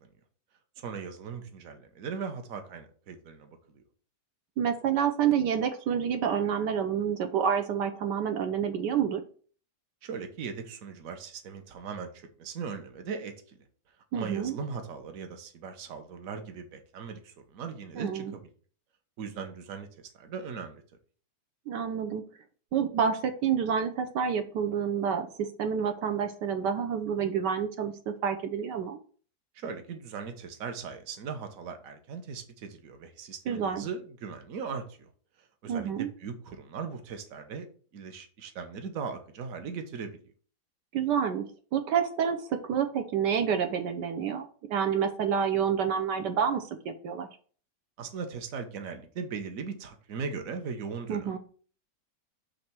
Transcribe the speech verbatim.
tıklanıyor. Sonra yazılım güncellemeleri ve hata kaynak kayıtlarına bakılıyor. Mesela sence yedek sunucu gibi önlemler alınınca bu arızalar tamamen önlenebiliyor mudur? Şöyle ki yedek sunucular sistemin tamamen çökmesini önlemede etkili. Hı Ama hı. yazılım hataları ya da siber saldırılar gibi beklenmedik sorunlar yine de Hımm, çıkabiliyor. Bu yüzden düzenli testler de önemli tabii. anladım. Bu bahsettiğin düzenli testler yapıldığında sistemin vatandaşlara daha hızlı ve güvenli çalıştığı fark ediliyor mu? Şöyle ki düzenli testler sayesinde hatalar erken tespit ediliyor ve sistemin Güzel. hızı, güvenliği artıyor. Hı hı. Özellikle büyük kurumlar bu testlerde ileş- işlemleri daha akıcı hale getirebiliyor. Güzelmiş. Bu testlerin sıklığı peki neye göre belirleniyor? Yani mesela yoğun dönemlerde daha mı sık yapıyorlar? Aslında testler genellikle belirli bir takvime göre ve yoğun Hı dönem hı.